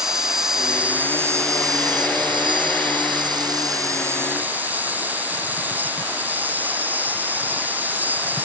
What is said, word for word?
(no speech)